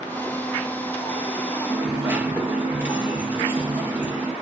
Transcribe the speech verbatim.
(no speech)